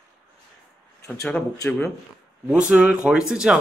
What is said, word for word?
전체가 다 목재고요. 못을 거의 쓰지 않고